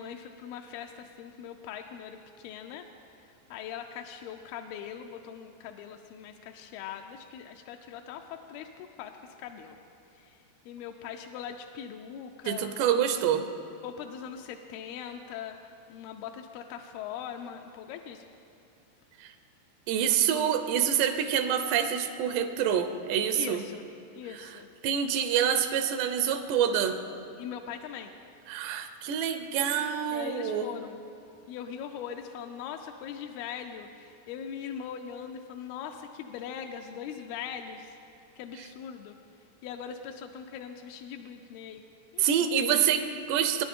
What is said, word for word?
mãe foi para uma festa assim com meu pai quando eu era pequena. Aí ela cacheou o cabelo, botou um cabelo assim mais cacheado. Acho que, acho que ela tirou até uma foto três por quatro com esse cabelo. E meu pai chegou lá de peruca. De tudo que ela gostou. Roupa dos anos setenta, uma bota de plataforma, empolgadíssimo. Isso, isso ser pequeno, uma festa tipo retrô, é isso? Isso, isso. Entendi, e ela se personalizou toda. E meu pai também. Que legal! E aí eles foram. E eu ri horrores, falando, nossa, coisa de velho. Eu e minha irmã olhando e falando, nossa, que bregas, dois velhos. Que absurdo. E agora as pessoas estão querendo se vestir de Britney. Sim, e você gostou